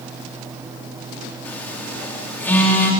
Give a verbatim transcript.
(no speech)